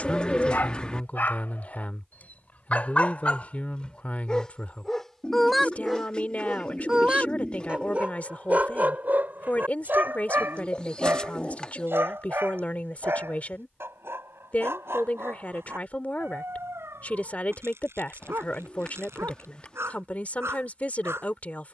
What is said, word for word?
Uncle Ben and Ham, and I believe I hear him crying out for help. She's down on me now, and she'll be sure to think I organized the whole thing. For an instant, Grace regretted making a promise to Julia before learning the situation. Then, holding her head a trifle more erect, she decided to make the best of her unfortunate predicament. Company sometimes visited Oakdale